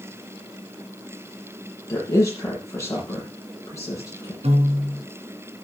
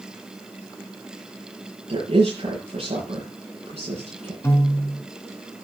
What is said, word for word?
There is tripe for supper, persisted Kate.